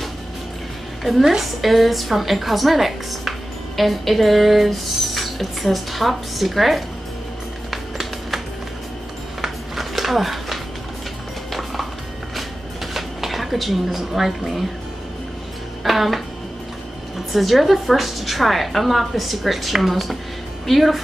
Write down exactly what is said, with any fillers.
And this is from It Cosmetics, and it is, it says Top Secret. Ugh. Packaging doesn't like me. Um, it says, you're the first to try it. Unlock the secret to your most beautiful